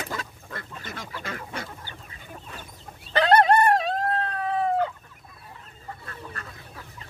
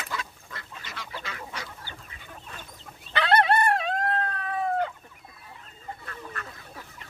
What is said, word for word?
(no speech)